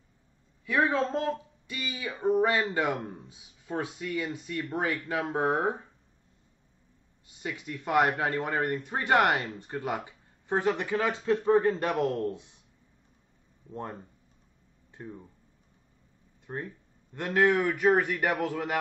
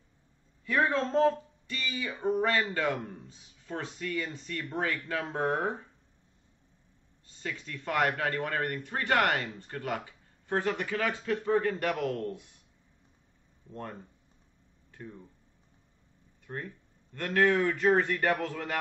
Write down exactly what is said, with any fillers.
Here we go, multi-randoms for C N C break number sixty-five ninety-one. Everything three times. Good luck. First up, the Canucks, Pittsburgh, and Devils. One, two, three. The New Jersey Devils win that.